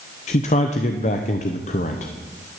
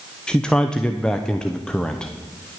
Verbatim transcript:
She tried to get back into the current.